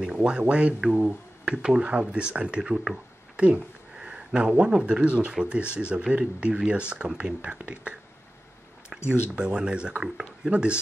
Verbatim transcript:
Why, why do people have this anti-Ruto thing? Now, one of the reasons for this is a very devious campaign tactic used by one Isaac Ruto. You know, this